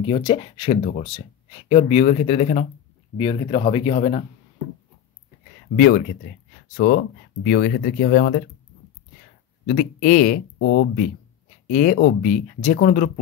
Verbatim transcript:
কি হচ্ছে সেদ্ধ করছে। এবার বিয়োগের ক্ষেত্রে দেখে নাও, বিয়োগের ক্ষেত্রে হবে কি হবে না, বিয়োগের ক্ষেত্রে সো বিয়োগের ক্ষেত্রে কি হবে আমাদের, যদি এ ও বি এ ও বি যে কোনো দুটো